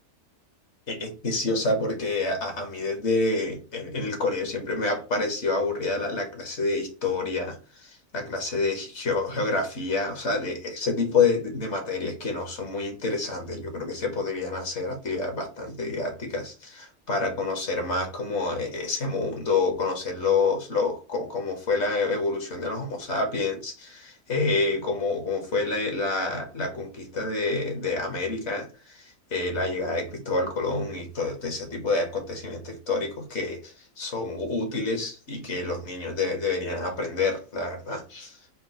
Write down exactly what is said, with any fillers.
Es que sí, o sea, porque a, a mí desde el, el colegio siempre me ha parecido aburrida la, la clase de historia, la clase de geo- geografía, o sea, de ese tipo de, de- de materias que no son muy interesantes. Yo creo que se podrían hacer actividades bastante didácticas para conocer más como e- ese mundo, conocer los, los, co- cómo fue la evolución de los Homo sapiens, eh, cómo, cómo fue la, la, la conquista de, de América, eh, la llegada de Cristóbal Colón y todo este- ese tipo de acontecimientos históricos que son útiles y que los niños de- deberían aprender, la verdad.